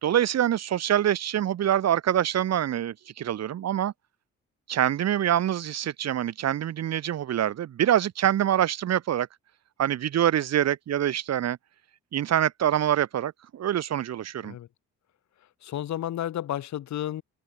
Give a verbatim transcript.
Dolayısıyla, hani, sosyalleşeceğim hobilerde arkadaşlarımdan, hani, fikir alıyorum ama kendimi yalnız hissedeceğim, hani, kendimi dinleyeceğim hobilerde birazcık kendim araştırma yaparak, hani, videolar izleyerek ya da, işte, hani, internette aramalar yaparak öyle sonuca ulaşıyorum. Evet. Son zamanlarda başladığın